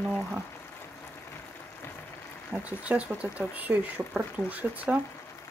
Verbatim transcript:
много. Значит, сейчас вот это все еще протушится.